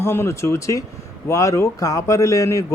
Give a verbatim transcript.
సమూహమును చూచి వారు కాపరి లేని